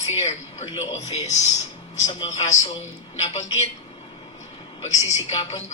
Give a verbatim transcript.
Fear or law office sa mga kasong nabanggit. Pagsisikapan